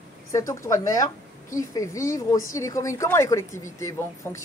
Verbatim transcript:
cet octroi de mer qui fait vivre aussi les communes. Comment les collectivités vont fonctionner ?